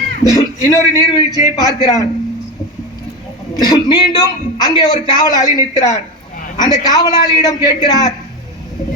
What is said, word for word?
இன்னொரு நீர்வீழ்ச்சியை பார்க்கிறான். மீண்டும் அங்கே ஒரு காவலாளி நிற்கிறான். அந்த காவலாளியிடம் கேட்கிறார்,